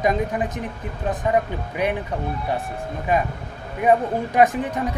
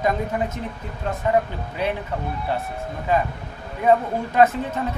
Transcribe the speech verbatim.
Tangi tanah sini titrasarap ni brain ka ulta sih, maka ya abu ulta sini tanah